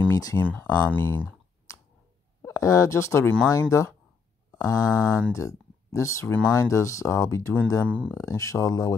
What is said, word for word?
meet him. I mean, uh, just a reminder, and this reminders, I'll be doing them inshallah